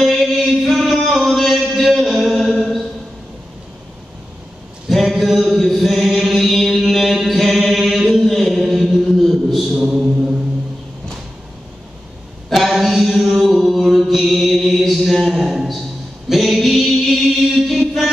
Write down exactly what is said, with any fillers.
away from all that dust. Pack up your family in that Cadillac you love so much. I hear roar again these nights. Maybe you can find